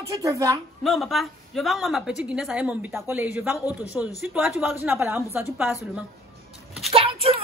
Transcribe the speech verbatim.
Tu te vends? Non, papa. Je vends moi ma petite Guinness avec mon bitacole et je vends autre chose. Si toi tu vois que tu n'as pas la hambourg, tu pars seulement. Quand tu